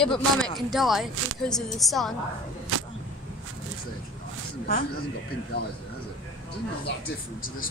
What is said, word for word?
Yeah, but Mum, it can die because of the sun. Huh? It hasn't got pink eyes, has it? It's not that different to this.